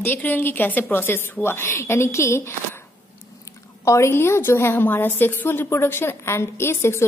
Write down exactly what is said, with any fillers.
देख रहे होंगे कैसे प्रोसेस हुआ, यानी कि ऑरेलिया जो है हमारा sexual reproduction and A sexual